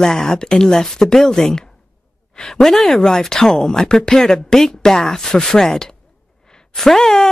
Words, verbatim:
lab and left the building. When I arrived home, I prepared a big bath for Fred. Fred!